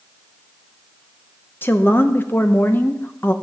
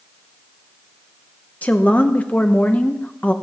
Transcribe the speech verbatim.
Till long before morning, all